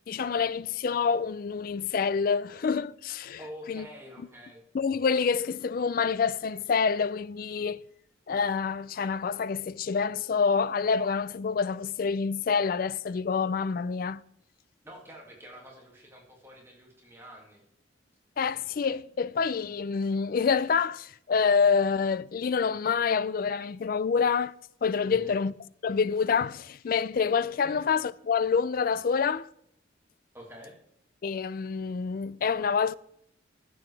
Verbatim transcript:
Diciamo la iniziò un un incel, quindi Okay, okay. uno di quelli che scrisse proprio un manifesto incel, quindi, ehm, ceh è una cosa che se ci penso all'epoca non sapevo cosa fossero gli incel, adesso dico: "Mamma mia". No, chiaro, perché è una cosa che è uscita un po' fuori negli ultimi anni. Eh sì, e poi, mhmm, in realtà, ehm, lì non ho mai avuto veramente paura, poi te l'ho detto ero Mh-mh. un po' sprovveduta, mentre qualche anno fa so a Londra da sola Okay. ehm, e una vol